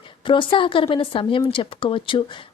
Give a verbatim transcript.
ప్రోత్సాహకరమైన సమయం చెప్పుకోవచ్చు.